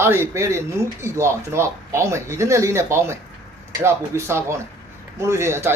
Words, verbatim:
အားတွေပဲတွေနူးဣသွားအောင်ကျွန်တော်ကပေါင်းမယ်ဒီနည်းနည်းလေးနဲ့ပေါင်းမယ်အဲ့ဒါပို့ပြီးစားကောင်းတယ်မို့လို့ရှိရင်အ